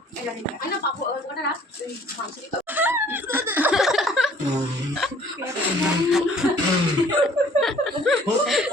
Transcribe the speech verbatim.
Ano pa po? Ano na?